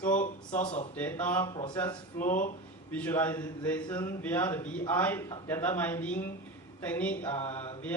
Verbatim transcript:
scope, source of data, process flow, visualization via the B I, data mining technique uh, via